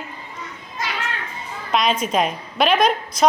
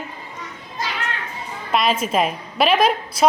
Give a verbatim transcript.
પાંચ થાય બરાબર. છ